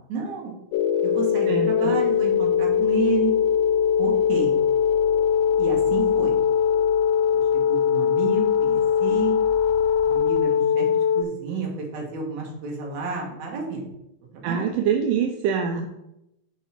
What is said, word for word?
Não, eu vou sair do É. trabalho, vou encontrar com ele, ok. E assim foi. Ela chegou com um amigo, conheci, o amigo era um chefe de cozinha, foi fazer algumas coisa lá, maravilha, vou trabalhar. Ai, que delícia.